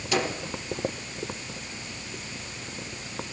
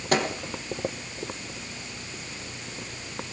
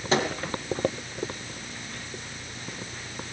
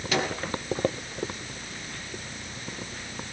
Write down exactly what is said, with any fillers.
(no speech)